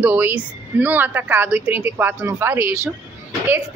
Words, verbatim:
dois no atacado e trinta e quatro no varejo. Esse